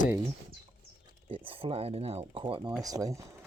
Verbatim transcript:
see, it's flattening out quite nicely.